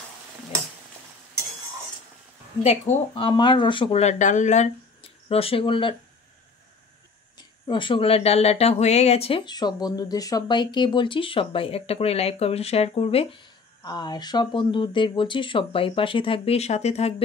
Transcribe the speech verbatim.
দেখো আমার রসগোল্লার ডালনার রসগোল্লার রসগোল্লার ডালনাটা হয়ে গেছে। সব বন্ধুদের সবাইকে বলছি সবাই একটা করে লাইক কমেন্ট শেয়ার করবে, আর সব বন্ধুদের বলছি সবাই পাশে থাকবে, সাথে থাকবে।